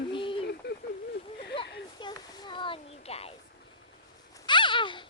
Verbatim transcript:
I'm so small on you guys. Ah!